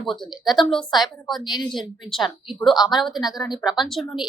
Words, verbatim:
పోతుంది. గతంలో సైబరాబాద్ నేనే జన్మించాను. ఇప్పుడు అమరావతి నగరాన్ని ప్రపంచంలోని